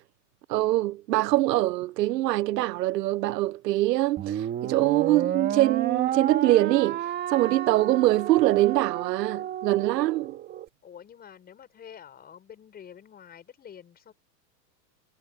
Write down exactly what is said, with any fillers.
Ừ, bà không ở cái ngoài cái đảo là được, bà ở cái ờ, cái chỗ trên trên đất liền ý, xong rồi đi tàu có mười phút là đến đảo à, gần lắm. Ủa nhưng mà nếu mà thuê ở bên rìa bên ngoài đất liền sao